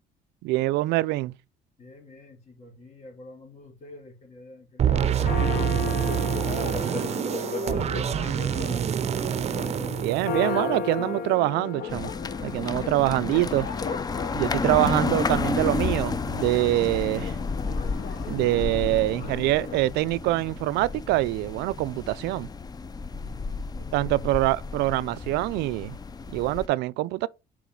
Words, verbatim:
Bien, ¿y vos, Mervin? Bien, bien, chicos, aquí acordándome de ustedes, quería, quería Bien, bien, bueno, aquí andamos trabajando, chamo. Aquí andamos trabajandito. Yo estoy trabajando también de lo mío, de, de ingeniero técnico en informática y, bueno, computación. Tanto progra- programación y, y, bueno, también computa.